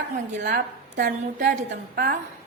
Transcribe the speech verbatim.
mengkilap dan mudah ditempa